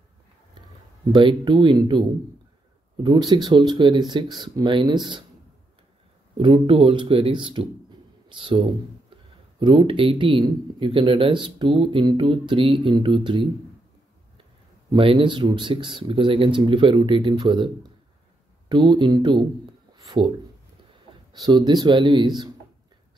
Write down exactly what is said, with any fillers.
by two into root six whole square is six minus root two whole square is two. So root eighteen you can write as two into three into three minus root six, because I can simplify root eighteen further, two into four. So this value is